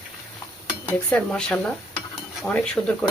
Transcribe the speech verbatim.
দেখছেন মাশাআল্লাহ অনেক সুন্দর করে